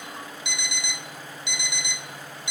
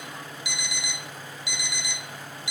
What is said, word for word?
(no speech)